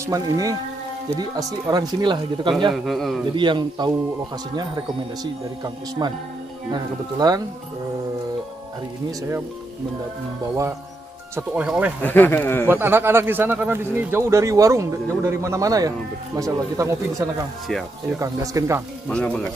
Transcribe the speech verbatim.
Usman ini jadi asli orang sinilah gitu Kang ya. Uh, uh, uh. Jadi yang tahu lokasinya rekomendasi dari Kang Usman. Nah kebetulan eh, hari ini saya membawa satu oleh-oleh buat anak-anak di sana karena di sini jauh dari warung, jauh dari mana-mana ya. Masya Allah kita ngopi di sana Kang. Siap. Ayo Kang, gaskeun Kang. Mangga mangga.